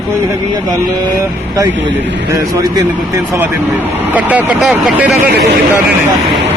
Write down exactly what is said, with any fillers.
ਕੋਈ ਹੈਗੀ ਆ ਗੱਲ ਢਾਈ ਕੁ ਵਜੇ ਦੀ, ਸੌਰੀ ਤਿੰਨ ਤਿੰਨ ਸਵਾ ਤਿੰਨ ਵਜੇ ਕੱਟਾ ਕੱਟਾ ਕੱਟੇ ਨਾਲ ਤੁਹਾਡੇ ਕੋਲ ਕੀਤਾ ਇਹਨਾਂ ਨੇ?